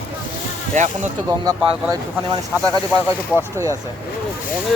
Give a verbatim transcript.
এখন হচ্ছে গঙ্গা পার করা একটুখানি মানে সাঁতার কাটি পার করা একটু কষ্টই আছে।